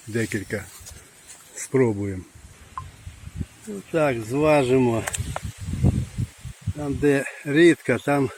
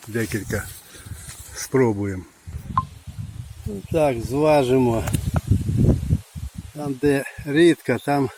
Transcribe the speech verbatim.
декілька спробуємо. Так, зважимо. Там де рідко, там